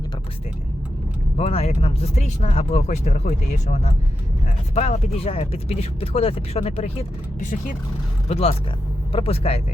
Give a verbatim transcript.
і пропустити. Бо вона як нам зустрічна, або хочете врахуйте її, що вона справа під'їжджає, під, під, підходить пішохідний перехід, пішохід, будь ласка, пропускайте.